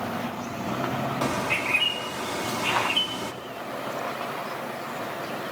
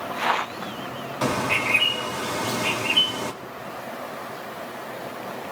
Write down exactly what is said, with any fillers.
(no speech)